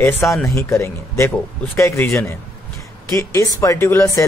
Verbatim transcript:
ऐसा नहीं करेंगे। देखो उसका एक रीजन है कि इस पर्टिकुलर सेल